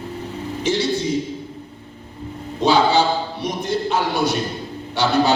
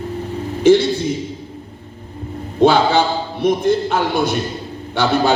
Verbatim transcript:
Et il dit, Ouaka, montez à le manger. La Bible